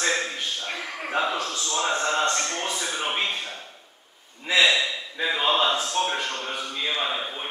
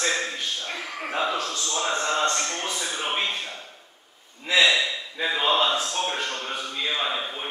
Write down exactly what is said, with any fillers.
svetišta, zato što su ona za nas posebno bitna. Ne, ne do Allah iz pogrešnog razumijevanja pojma